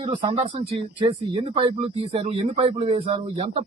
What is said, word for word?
మీరు సందర్శన చేసి ఎన్ని పైపులు తీశారు, ఎన్ని పైపులు వేశారు, ఎంత